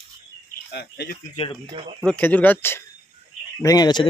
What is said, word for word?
পুরো খেজুর গাছ ভেঙে গেছে।